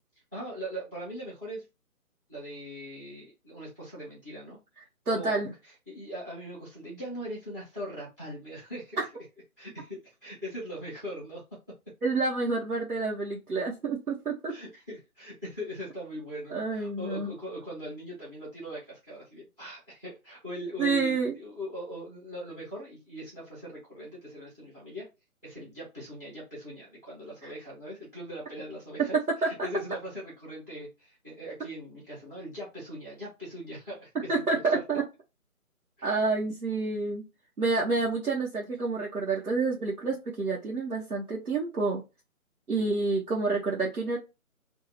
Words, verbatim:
Ah, la la para mí la mejor es la de Una esposa de mentira, ¿no? Como Total. y y a a mí me gusta el de: "Ya no eres una zorra, Palmer". Ese es lo mejor, ¿no? Es la mejor parte de la película. Ese ese está muy bueno, ¿no? Ay, O o no. cu o cuando al niño también lo tira a la cascada así de ¡pa! O el o el Sí. o o o lo lo mejor, y y es una frase recurrente, te seré honesto, en mi familia, es el: "Ya pezuña, ya pezuña", de cuando las ovejas, ¿no? Es el club de la pelea de las ovejas. Esa es una frase recurrente, eh eh, aquí en mi casa, ¿no? El: "Ya pezuña, ya pezuña". Ese es lo mejor. Ay, sí. Me da me da mucha nostalgia como recordar todas esas películas, porque ya tienen bastante tiempo. Y como recordar que uno